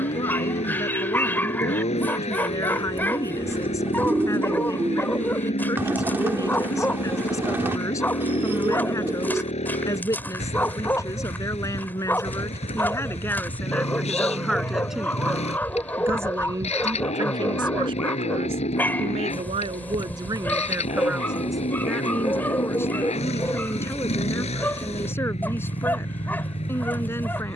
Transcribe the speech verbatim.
flight that the land to their high needs. Having purchased communities as discoverers from the Manhattoes, as witness the breaches of their land measurer, who had a garrison after his own heart at Tinicum, guzzling, deep-drinking swashbucklers who made the wild woods ring with their carousals. That means, of course, that only through intelligent effort can they serve yeast bread. England and France